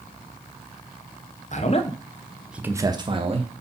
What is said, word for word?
I don't know, he confessed finally.